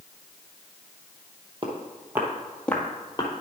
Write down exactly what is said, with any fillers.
(no speech)